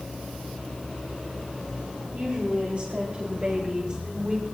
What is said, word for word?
Usually instead to the babies, we